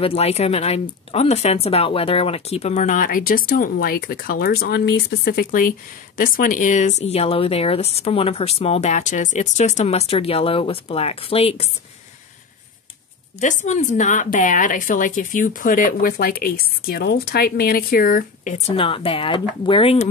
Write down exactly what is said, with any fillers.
would like them, and I'm on the fence about whether I want to keep them or not. I just don't like the colors on me specifically. This one is yellow there. This is from one of her small batches. It's just a mustard yellow with black flakes. This one's not bad. I feel like if you put it with like a Skittle type manicure, it's not bad. Wearing